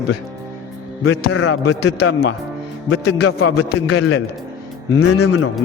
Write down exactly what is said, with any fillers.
ብትራ ብትጠማ ብትገፋ ብትገለል ምንም ነው